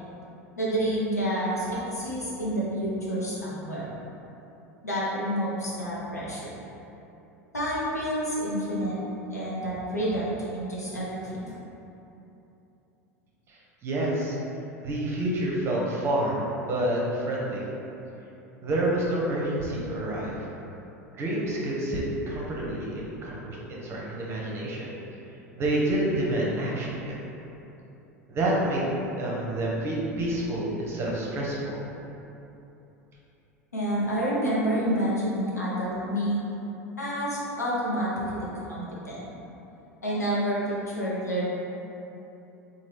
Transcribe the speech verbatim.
The dream just exists in the future somewhere. That removes the pressure. Time feels infinite, and that freedom changes everything. Yes, the future felt far, but friendly. There was no urgency to arrive. Dreams could sit comfortably in, conver- in sorry, in imagination. They didn't demand action yet. That made um, them fe- peaceful instead of stressful. And I remember imagining adult me as automatically confident. I never pictured learning